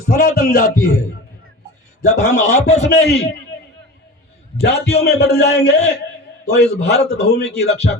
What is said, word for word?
सनातन जाति है। जब हम आपस में ही जातियों में बढ़ जाएंगे तो इस भारत भूमि की रक्षा